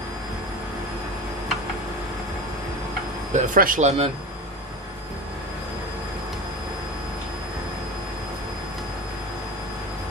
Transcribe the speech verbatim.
Bit of fresh lemon.